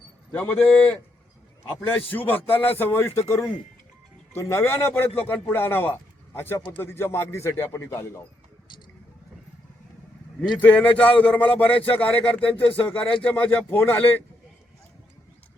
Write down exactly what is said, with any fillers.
त्यामध्ये आपल्या शिवभक्तांना समाविष्ट करून तो नव्यानं परत लोकांपुढे आणावा अशा पद्धतीच्या मागणीसाठी आपण इथं आलेलो आहोत। मी इथं येण्याच्या अगोदर मला बऱ्याचशा कार्यकर्त्यांचे सहकार्यांचे माझे फोन आले।